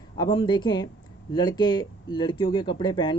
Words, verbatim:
अब हम देखें लड़के लड़कियों के कपड़े पहन